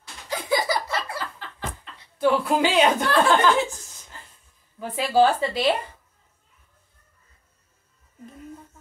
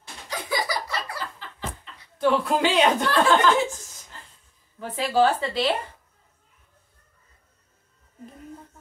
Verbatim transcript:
Tô com medo. Você gosta de?